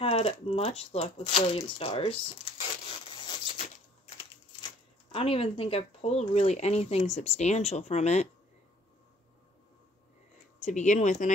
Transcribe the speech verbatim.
had much luck with Brilliant Stars. I don't even think I've pulled really anything substantial from it to begin with, and I